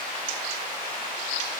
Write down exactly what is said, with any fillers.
(no speech)